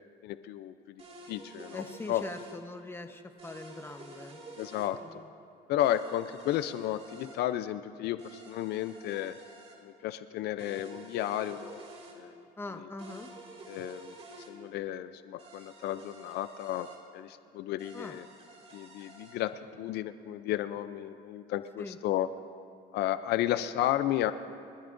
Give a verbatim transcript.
viene più, più difficile, Eh no? sì, Però, certo, non riesci a fare entrambe. esatto. Però ecco, anche quelle sono attività, ad esempio, che io personalmente mi piace tenere un diario, no? Eh, in Ah, cui ah-ah. ehm, segno le, insomma, com'è andata la giornata, magari scrivo due Ah, righe di, di- di gratitudine, come dire, no? Mi, mi aiuta anche sì. questo a, a rilassarmi,